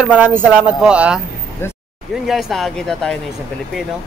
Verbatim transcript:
Maraming salamat po ah. Yun guys, nakakita tayo ng isang Pilipino